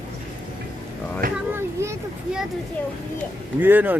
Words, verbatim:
아이고. 한번 위에도 비워주세요, 위에. 위에는